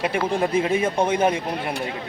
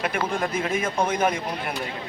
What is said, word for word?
ਕੱਟੇ ਕੁੱਟੇ ਲੱਦੀ ਖੜੀ ਆ, ਆਪਾਂ ਬਈ ਨਾਲ ਹੀ ਪਹੁੰਚ ਜਾਂਦਾ ਜੀ।